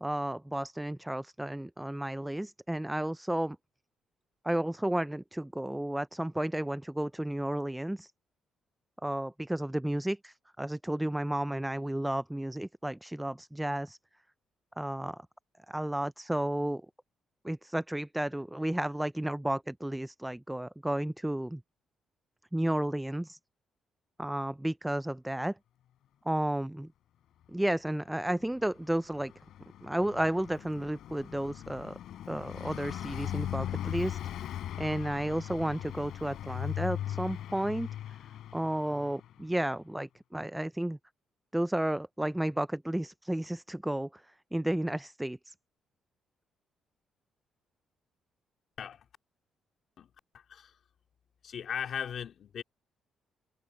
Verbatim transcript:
uh, Boston and Charleston on my list, and I also I also wanted to go at some point. I want to go to New Orleans uh, because of the music. As I told you, my mom and I we love music. Like she loves jazz uh, a lot, so it's a trip that we have like in our bucket list, like go, going to New Orleans uh, because of that. Um, yes, and I, I think th- those are like I will I will definitely put those uh, uh, other cities in the bucket list, and I also want to go to Atlanta at some point. Oh, yeah, like I, I think those are like my bucket list places to go in the United States. Yeah. See, I haven't been